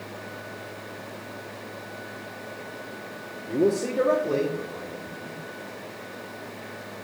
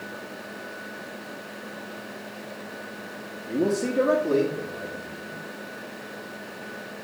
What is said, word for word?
You will see directly